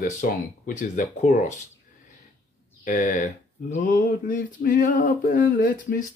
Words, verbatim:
the song, which is the chorus. Uh, Lord, lift me up and let me stand.